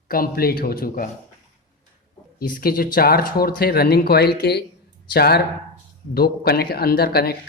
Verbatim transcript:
Complete हो चुका। इसके जो चार छोर थे रनिंग कॉइल के, चार दो कनेक्ट अंदर कनेक्ट